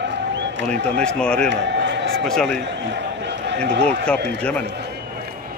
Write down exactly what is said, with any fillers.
on the international arena, especially in, in the World Cup in Germany.